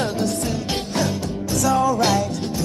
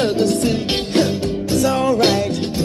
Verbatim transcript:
(no speech)